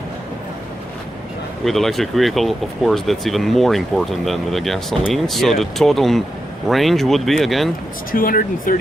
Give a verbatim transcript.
With electric vehicle, of course, that's even more important than with a gasoline. So yeah. The total range would be, again? It's two hundred thirty